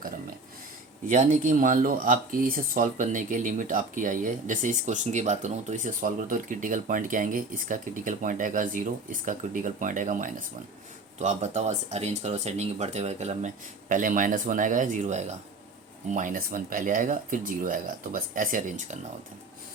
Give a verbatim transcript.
क्रम में। यानी कि मान लो आपकी इसे सॉल्व करने के लिमिट आपकी आई है, जैसे इस क्वेश्चन की बात करूँ तो इसे सॉल्व करो तो क्रिटिकल पॉइंट क्या आएंगे, इसका क्रिटिकल पॉइंट आएगा जीरो, इसका क्रिटिकल पॉइंट आएगा माइनस वन। तो आप बताओ अरेंज करो असेंडिंग बढ़ते हुए क्रम में, पहले माइनस वन आएगा या जीरो आएगा, माइनस वन पहले आएगा फिर जीरो आएगा, तो बस ऐसे अरेंज करना होता है।